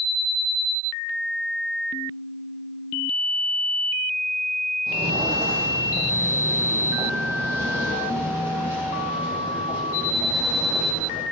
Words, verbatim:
(no speech)